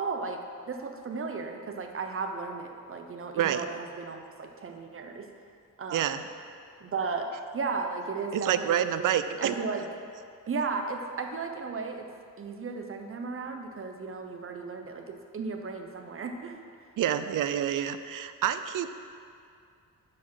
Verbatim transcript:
oh, like, this looks familiar, because, like, I have learned it, like, you know, even right. though it's been almost, like, ten years. Um, yeah. But, yeah, like, it is. It's like riding a bike. I feel like, yeah, it's, I feel like, in a way, it's easier the second time around, because, you know, you've already learned it. Like, it's in your brain somewhere. Yeah, yeah, yeah, yeah. I keep